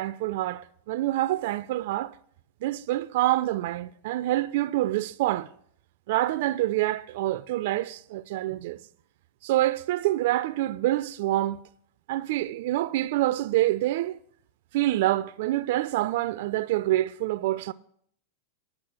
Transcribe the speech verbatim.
Thankful heart. When you have a thankful heart, this will calm the mind and help you to respond rather than to react or to life's uh, challenges. So expressing gratitude builds warmth, and fe- you know people also they they feel loved when you tell someone uh, that you're grateful about something.